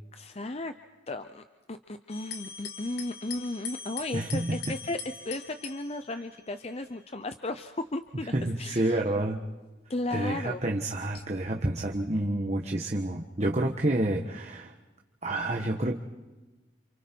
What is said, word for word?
Exacto. Mm, mm, mm, mm, mm, mm. Uy, este este este este este tiene unas ramificaciones mucho más profundas. Sí, ¿verdad? Te deja Claro. pensar, te deja pensar muchísimo. Yo creo que, ah, yo creo